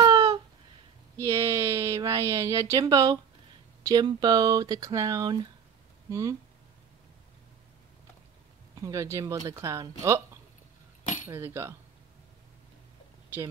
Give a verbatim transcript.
Yay, Ryan. Yeah, Jimbo. Jimbo the clown. Hmm? Go Jimbo the clown. Oh! Where'd it go?